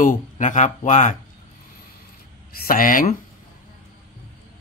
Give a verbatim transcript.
ดูนะครับว่าแสง